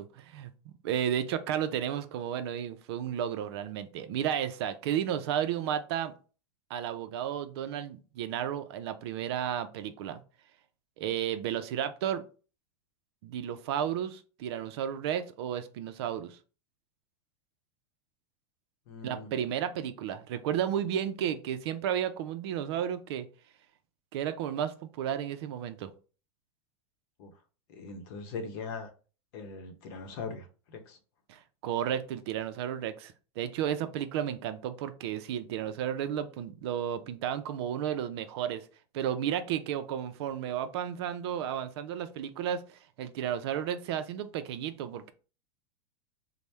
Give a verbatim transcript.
Eh, de hecho, acá lo tenemos como, bueno, y fue un logro realmente. Mira esta, ¿qué dinosaurio mata al abogado Donald Gennaro en la primera película? Eh, ¿Velociraptor, Dilophosaurus, Tyrannosaurus Rex o Spinosaurus? La Mm, primera película. Recuerda muy bien que, que siempre había como un dinosaurio que, que era como el más popular en ese momento. uf, entonces sería el tiranosaurio Rex. Correcto, el Tiranosaurio Rex. De hecho, esa película me encantó porque sí, el Tiranosaurio Rex lo, pun- lo pintaban como uno de los mejores. Pero mira que, que conforme va avanzando, avanzando las películas, el Tiranosaurio Rex se va haciendo pequeñito porque